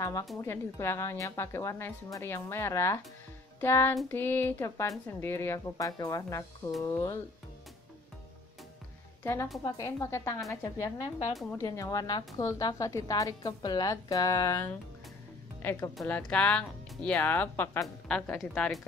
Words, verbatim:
sama, kemudian di belakangnya pakai warna shimmer yang merah, dan di depan sendiri aku pakai warna gold. Dan aku pakaiin pakai tangan aja biar nempel. Kemudian yang warna gold agak ditarik ke belakang, eh ke belakang, ya, agak ditarik ke